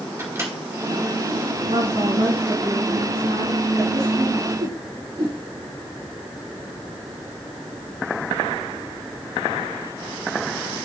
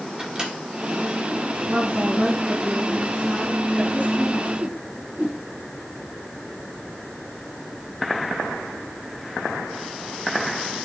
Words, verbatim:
Baba,